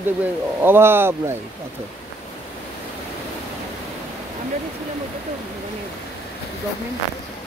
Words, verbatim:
দেখবে অভাব নাই পাথর। আমরা যে ছিলাম ওটা তো মানে গভর্নমেন্ট